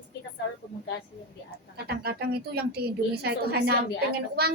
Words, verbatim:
kita selalu komunikasi yang di atas. Kadang-kadang itu yang di Indonesia itu, itu hanya pengen uang